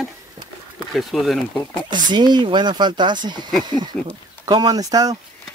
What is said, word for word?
Que suden un poco. Sí, buena falta hace. ¿Cómo han estado?